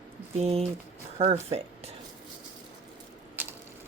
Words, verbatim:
be perfect.